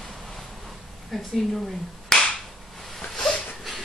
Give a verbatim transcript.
I've seen your ring.